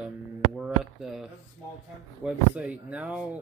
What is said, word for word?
Um, we're at the website now.